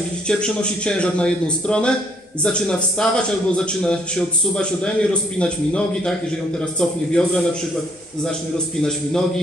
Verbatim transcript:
widzicie, przenosi ciężar na jedną stronę i zaczyna wstawać albo zaczyna się odsuwać ode mnie, rozpinać mi nogi, tak? Jeżeli on teraz cofnie biodra na przykład, zacznie rozpinać mi nogi.